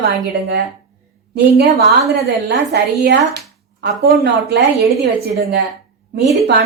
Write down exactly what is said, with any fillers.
வாங்கிடுங்க. நீங்க வாங்குனதெல்லாம் சரியா அக்கௌண்ட் நோட்ல எழுதி வச்சிடுங்க. மீதி பணம்